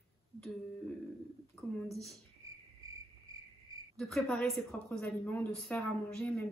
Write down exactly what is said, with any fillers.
de comment on dit, de préparer ses propres aliments, de se faire à manger, même